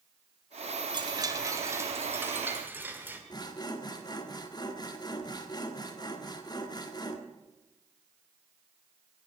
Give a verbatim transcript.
(no speech)